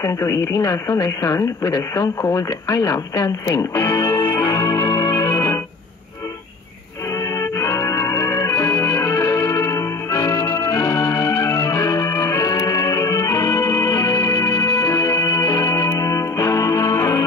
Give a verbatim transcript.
to Irina Soneshan with a song called I Love Dancing.